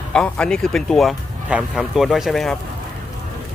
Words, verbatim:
อ๋ออันนี้คือเป็นตัวแถมแถมตัวด้วยใช่ไหมครับ